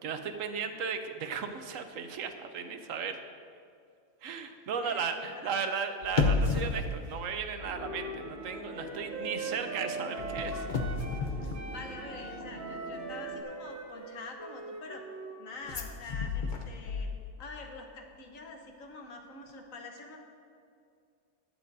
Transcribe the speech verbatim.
Yo no estoy pendiente de, de cómo se apellida la reina Isabel. No, no, la, la verdad, la verdad, te soy honesto, no me viene nada a la mente, no tengo, no estoy ni cerca de saber qué es. Vale, vale, o sea, yo estaba así como ponchada como tú, pero nada, o sea, este, a ver, los castillos así como más famosos, los palacios más